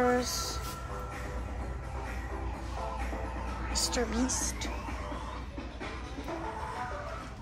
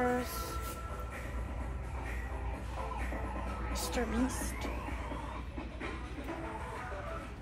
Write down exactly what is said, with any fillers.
Mister Beast.